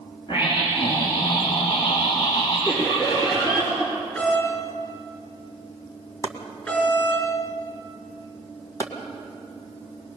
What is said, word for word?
(no speech)